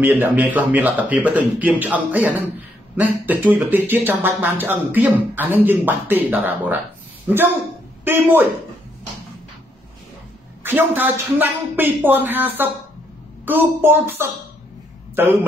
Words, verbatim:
miền đã miền là miền là tập hiệp với từng kiêm cho ông ấy anh nè từ chui vào tiết chiết trong bạch ban cho ông kiêm anh ấy dừng bạch tê đã ra bộ ra trong ti mũi nhông thay năm pi pon hà sập cứ bol sập từ